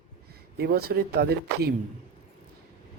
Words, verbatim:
এবছরের তাদের থিম